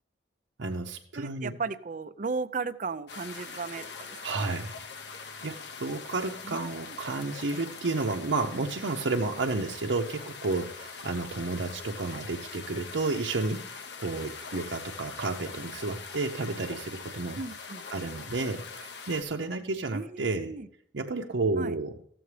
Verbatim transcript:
あの、スプライそれってやっぱりこう、ローカル感を感じるためとかですか？はい。いや、ローカル感を感じるっていうのは、まあ、もちろんそれもあるんですけど、結構こう、あの、友達とかができてくると、一緒にこう、床とかカーペットに座って食べたりすることもうんうん。あるので、で、それだけじゃなくて、ええ。やっぱりはい。こう